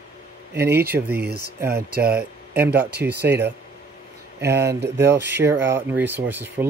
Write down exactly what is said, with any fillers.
in each of these at uh, M dot two SATA, and they'll share out in resources for